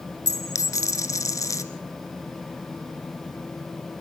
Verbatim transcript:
(no speech)